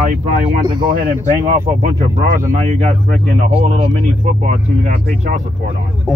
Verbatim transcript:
You probably want to go ahead and bang off a bunch of broads, and now you got freaking a whole little mini football team you got to pay child support on.